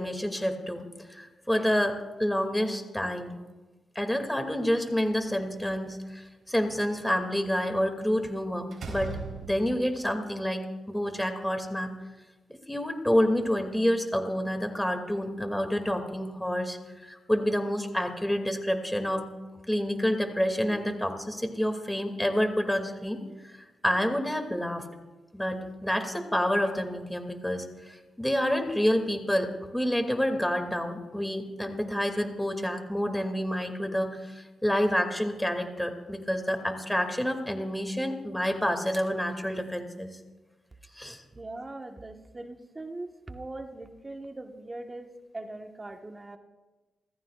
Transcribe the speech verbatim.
relationship too. For the longest time, other cartoons just meant the Simpsons, Simpsons, Family Guy, or crude humor. But then you get something like BoJack Horseman. If you would told me twenty years ago that the cartoon about a talking horse would be the most accurate description of clinical depression and the toxicity of fame ever put on screen, I would have laughed. But that's the power of the medium because they aren't real people. We let our guard down. We empathize with Bojack more than we might with a live action character because the abstraction of animation bypasses our natural defenses. Yeah, The Simpsons was literally the weirdest adult cartoon I have